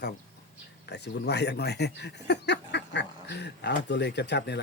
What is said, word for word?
ครับกะสิวุ่นวายอย่างน้อยเอาตัวเลขชัดๆนี่แหละ